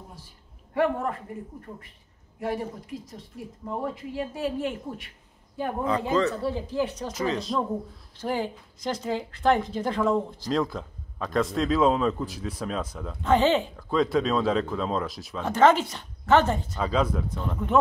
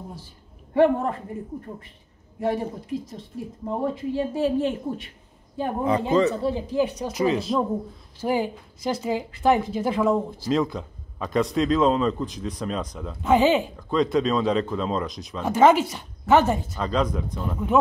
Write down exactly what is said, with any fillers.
He moraš bili kuću očiti. Ja idem kod Kice u Split. Ma hoću jebem jej kući. Ja vola Janica dolje pješće, ostala bez nogu svoje sestre Štajić gdje je držala ovoc. Milka, a kad si ti bila u onoj kući gdje sam ja sada? A he. A ko je tebi onda rekao da moraš ići van? A Dragica, gazdarica. A gazdarica ona?